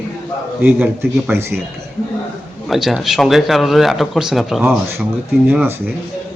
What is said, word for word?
এই গাড়ি থেকে পাইছি আর কি। আচ্ছা, সঙ্গে কারোর আটক করছেন আপনারা? হ্যাঁ, সঙ্গে তিনজন আছে।